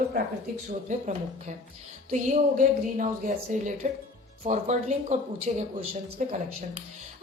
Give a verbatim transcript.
प्राकृतिक स्रोत में प्रमुख है। तो ये हो गया ग्रीन हाउस गैस से रिलेटेड फॉरवर्ड लिंक और पूछे गए क्वेश्चंस के कलेक्शन।